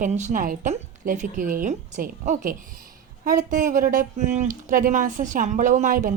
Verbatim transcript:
പെൻഷനായിട്ടും ലഭിക്കുകയും ചെയ്യും. ഓക്കെ, അടുത്ത് ഇവരുടെ പ്രതിമാസ ശമ്പളവുമായി ബന്ധ